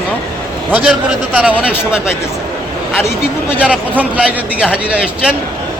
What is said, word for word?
হজের পরে তো তারা অনেক সময় পাইতেছে। আর ইতিপূর্বে যারা প্রথম ফ্লাইটের দিকে হাজিরা এসছেন